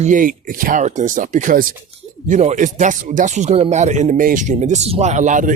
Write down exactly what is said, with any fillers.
create a character and stuff, because, you know, it's, that's, that's what's going to matter in the mainstream. And this is why a lot of the